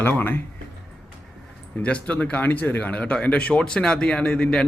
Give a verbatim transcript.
സ്ഥലമാണേ, just ഒന്ന് കാണിച്ചു തരികയാണ് കേട്ടോ. എൻ്റെ ഷോർട്സിനകത്ത് ഞാൻ ഇതിൻ്റെ